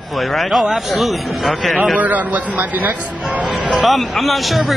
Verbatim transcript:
Right? Oh, absolutely. Okay. Uh, word on what might be next? Um, I'm not sure if we're